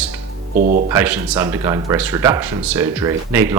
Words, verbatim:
or patients undergoing breast reduction surgery need